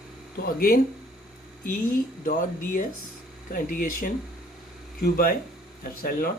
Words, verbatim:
तो again E dot D S का integration Q by epsilon